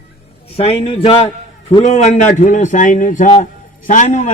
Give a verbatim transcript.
cyano छ, ठुलो भन्दा ठुलो साइनो छ, सानो